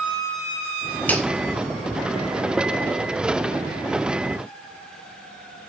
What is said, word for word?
(no speech)